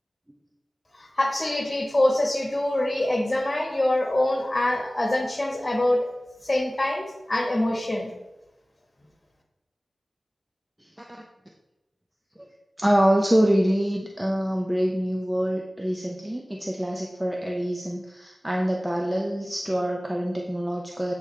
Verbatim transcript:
Absolutely, it forces you to re examine your own uh, assumptions about sentience and emotion. I also reread uh, Brave New World recently. It's a classic for a reason, and the parallels to our current technological